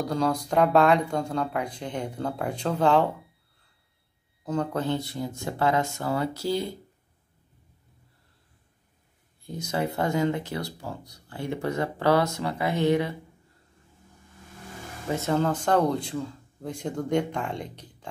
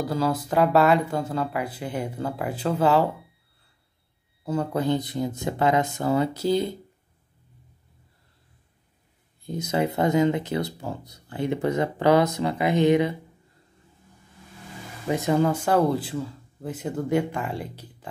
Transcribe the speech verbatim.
do nosso trabalho, tanto na parte reta, na parte oval. Uma correntinha de separação aqui. E só ir fazendo aqui os pontos. Aí, depois a próxima carreira vai ser a nossa última. Vai ser do detalhe aqui, tá?